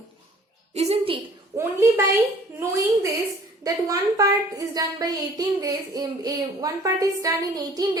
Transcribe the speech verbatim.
Isn't it? Only by knowing this, that one part is done by eighteen days, one part is done in eighteen days,